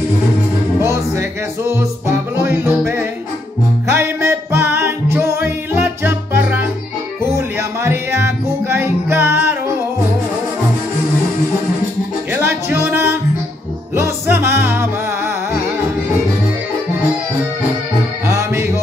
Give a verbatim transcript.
José, Jesús, Pablo y Lupe, Jaime, Pancho y la Chaparra, Julia, María, Cuca y Caro. Que la Chona los amaba.